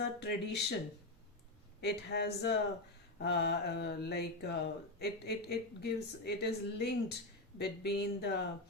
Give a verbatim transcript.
a tradition. It has a uh, uh, like uh, it, it it gives it is linked between the